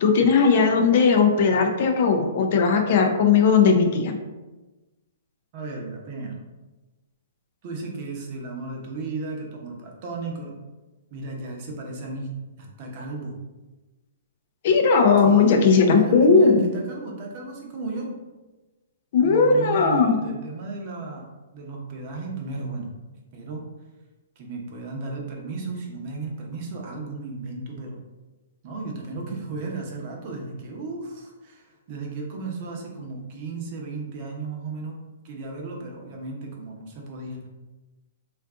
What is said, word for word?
¿Tú tienes allá donde hospedarte o, o te vas a quedar conmigo donde mi tía? A ver, mira, primero, tú dices que es el amor de tu vida, que tu amor platónico. Mira, ya él se parece a mí, ya está calvo. Mira, ya Sí, quisieras mira, mira, es que tú. está calvo, está calvo así como yo. Y lo del, Mira. del tema de la, del hospedaje, primero, bueno, espero que me puedan dar el permiso. Si no me dan el permiso, algo me invento, pero no, yo también lo quiero ver hace rato, desde que, uff, desde que él comenzó hace como quince veinte años más o menos, quería verlo, pero obviamente como no se podía.